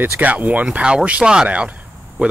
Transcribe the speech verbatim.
It's got one power slide out